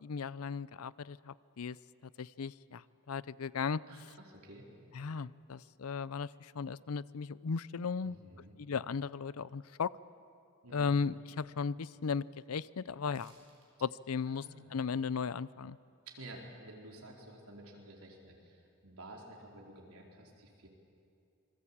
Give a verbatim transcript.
sieben Jahre lang gearbeitet habe, die ist tatsächlich, ja, pleite gegangen. Krass, okay. Ja, das, äh, war natürlich schon erst mal 'ne ziemliche Umstellung, für Mhm. viele andere Leute auch 'n Schock. Ja. Ähm, ich habe schon 'n bisschen damit gerechnet, aber ja, trotzdem musste ich dann am Ende neu anfangen. Ja, wenn du sagst, du hast damit schon gerechnet, war es einfach, weil du gemerkt hast, sie fe